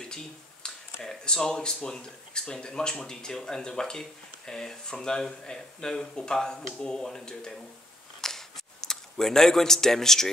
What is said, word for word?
duty. Uh, it's all explained explained in much more detail in the wiki. Uh, from now, uh, now we'll, we'll go on and do a demo. We're now going to demonstrate